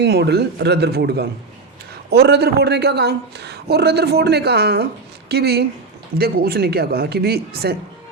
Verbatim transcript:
Model Rutherford का। और Rutherford ने क्या कहा, और रदरफोर्ड ने कहा कि भी देखो उसने क्या कहा कि भी